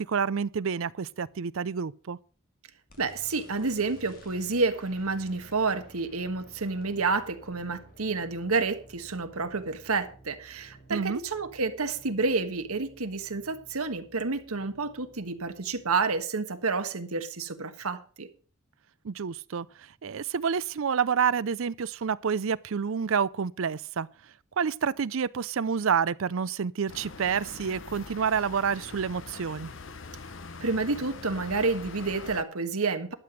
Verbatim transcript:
particolarmente bene a queste attività di gruppo? Beh, sì, ad esempio poesie con immagini forti e emozioni immediate come Mattina di Ungaretti sono proprio perfette, perché Mh-mh. diciamo che testi brevi e ricchi di sensazioni permettono un po' a tutti di partecipare senza però sentirsi sopraffatti. Giusto. E se volessimo lavorare ad esempio su una poesia più lunga o complessa, quali strategie possiamo usare per non sentirci persi e continuare a lavorare sulle emozioni? Prima di tutto, magari dividete la poesia in